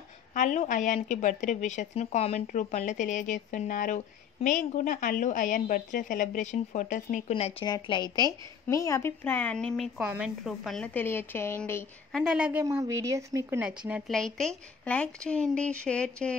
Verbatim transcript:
Allu అయాన్కి birthday విషెస్ను comment రూపంలో తెలియజేస్తున్నారు. మీకు కూడా Allu ion birthday celebration photos మీకు నచ్చినట్లయితే మీ అభిప్రాయాన్ని మీ కామెంట్ రూపంలో తెలియచేయండి. అండ్ అలాగే మా వీడియోస్ మీకు నచ్చినట్లయితే లైక్ చేయండి, షేర్ చేయండి.